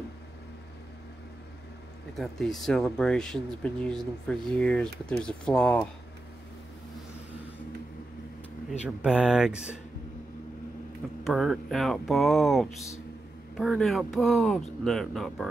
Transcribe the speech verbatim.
I got these Celebrations, been using them for years, but there's a flaw. These are bags of burnt out bulbs. Burnt out bulbs. No, not burnt.